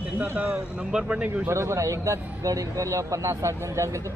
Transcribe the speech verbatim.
त्यांचा आता नंबर पण नाही घेऊ शकत. बरोबर आहे. एकदाच जर एकदा पन्नास साठ जण जास्त